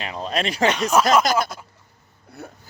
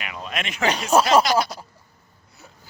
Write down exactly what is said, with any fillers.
channel. Anyways.